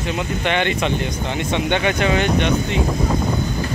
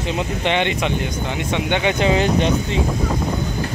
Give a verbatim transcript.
त्यामध्ये तयारी चालली असते आणि संध्याकाळच्या वेळेस जास्ती